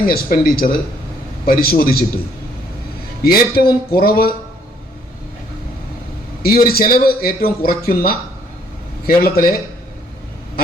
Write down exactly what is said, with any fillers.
expenditure പരിശോധിച്ചിട്ട് ഏറ്റവും കുറവ് ഈ ഒരു ചെലവ് ഏറ്റവും കുറയ്ക്കുന്ന കേരളത്തിലെ